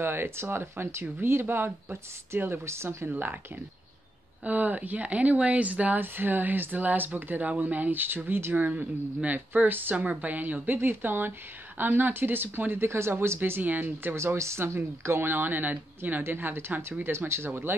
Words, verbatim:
Uh, it's a lot of fun to read about, but still there was something lacking. Uh, yeah, anyways, that uh, is the last book that I will manage to read during my first summer biennial Bibliothon. I'm not too disappointed because I was busy and there was always something going on and I, you know, didn't have the time to read as much as I would like.